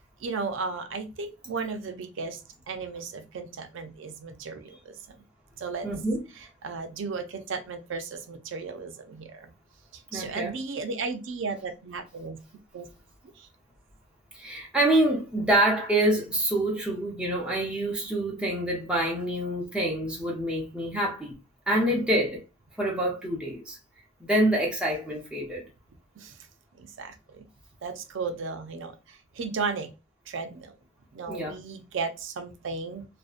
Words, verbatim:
You know, uh, I think one of the biggest enemies of contentment is materialism. So let's Mm-hmm. uh, do a contentment versus materialism here. So uh, Okay. the the idea that happiness equals possessions. I mean, that is so true. You know, I used to think that buying new things would make me happy, and it did for about two days. Then the excitement faded. Exactly. That's called the, you know, hedonic treadmill. No, Yeah. we get something.